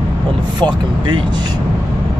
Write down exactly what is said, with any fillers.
on the fucking beach.